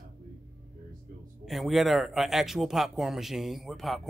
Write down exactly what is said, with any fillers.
And we got our, our actual popcorn machine with popcorn.